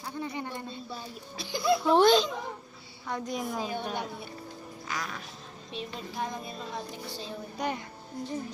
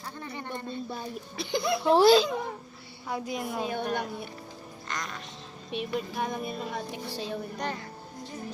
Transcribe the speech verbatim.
Hoy! How do you know that? Ah! Favorite nga lang yun ng ating sayo.